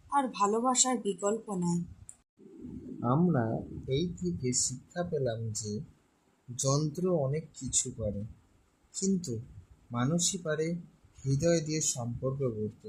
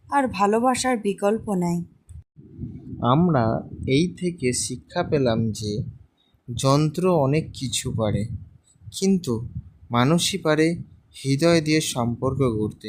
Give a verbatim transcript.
আর ভালোবাসার বিকল্প নাই। আমরা এই থেকে শিক্ষা পেলাম যে যন্ত্র অনেক কিছু পারে, কিন্তু মানুষই পারে হৃদয় দিয়ে সম্পর্ক গড়তে।